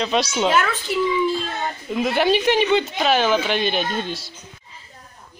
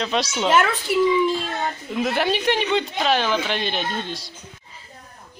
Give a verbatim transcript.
Пошло. Я русский не... Да там никто не будет правила проверять, Гриш.